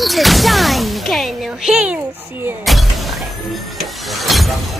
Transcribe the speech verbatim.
To shine, kind of hands here. Okay.